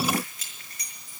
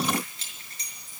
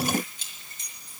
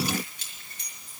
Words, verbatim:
(no speech)